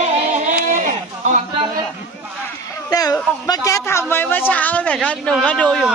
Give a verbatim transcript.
แต่เมื่อกี้ทำไว้เมื่อเช้าแต่ก็หนูก็ดูอยู่